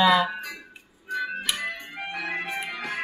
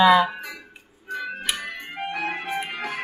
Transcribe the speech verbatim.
Nah.